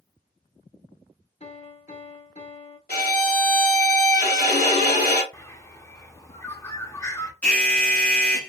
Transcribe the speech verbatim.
(no speech)